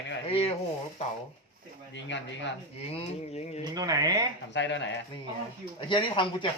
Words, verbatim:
เฮ้ยโหเต๋ายิงกันยิงกันยิงยิงยิงยิงตัวไหนทำไส้ตัวไหนอ่ะนี่ไอ้เฮียนี่ทำกูเจ็บ